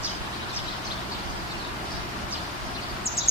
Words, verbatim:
(no speech)